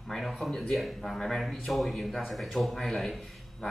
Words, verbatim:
máy nó không nhận diện và máy bay nó bị trôi thì chúng ta sẽ phải chộp ngay lấy